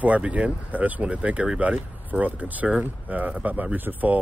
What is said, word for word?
Before I begin, I just want to thank everybody for all the concern uh, about my recent fall